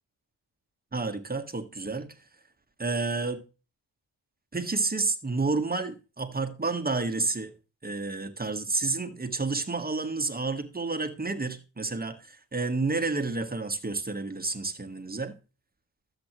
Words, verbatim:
Harika, çok güzel. Ee, peki siz normal apartman dairesi e, tarzı, sizin e, çalışma alanınız ağırlıklı olarak nedir? Mesela e, nereleri referans gösterebilirsiniz kendinize?